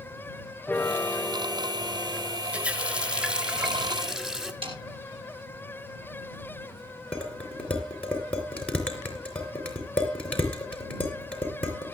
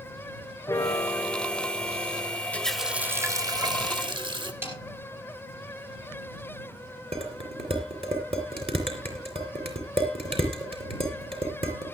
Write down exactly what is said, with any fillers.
(no speech)